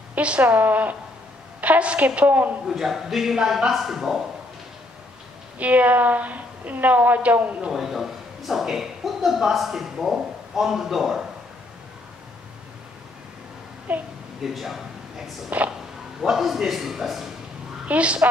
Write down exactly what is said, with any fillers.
It's a basketball. Good job. Do you like basketball? Yeah. No, I don't. No, I don't. It's okay. Put the basketball on the door. Okay. Good job. Excellent. What is this, Lucas? It's a